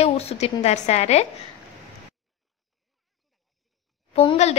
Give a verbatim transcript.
ஊர் சுத்திட்டு இருந்தார் சார். பொங்கல்